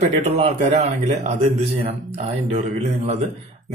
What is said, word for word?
പറ്റിയിട്ടുള്ള ആൾക്കാരാണെങ്കിൽ അത് എന്ത് ചെയ്യണം, ആ ഇന്റർവ്യൂവിൽ നിങ്ങളത്